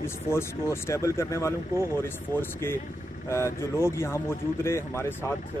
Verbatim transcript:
इस फोर्स को स्टेबल करने वालों को और इस फोर्स के जो लोग यहाँ मौजूद रहे हमारे साथ